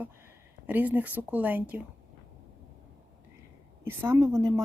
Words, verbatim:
різних сукулентів. І саме вони мають